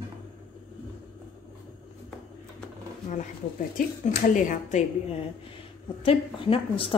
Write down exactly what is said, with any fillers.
على حبوباتي نخليها طيب. الطيب هنا نستطيع